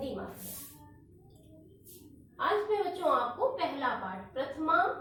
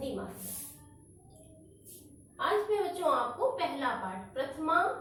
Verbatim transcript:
आज मैं बच्चों आपको पहला पाठ प्रथमा